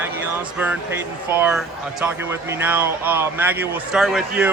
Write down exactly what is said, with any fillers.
Maggie Osborne, Peyton Farr, uh, talking with me now. Uh, Maggie, we'll start with you.